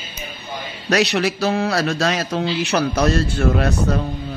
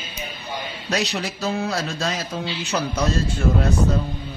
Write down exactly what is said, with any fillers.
Dahil sulik tong ano dahil itong gisyon tao yung juras tong